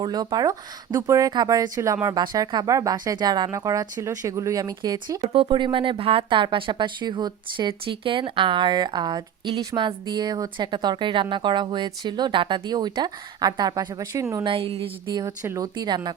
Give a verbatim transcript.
করলেও পারো। দুপুরের খাবারে ছিল আমার বাসার খাবার, বাসায় যা রান্না করা ছিল সেগুলোই আমি খেয়েছি। অল্প পরিমাণে ভাত, তার পাশাপাশি হচ্ছে চিকেন আর ইলিশ মাছ দিয়ে হচ্ছে একটা তরকারি রান্না করা হয়েছিল ডাটা দিয়ে ওইটা, আর তার পাশাপাশি নোনা ইলিশ দিয়ে হচ্ছে লতি রান্না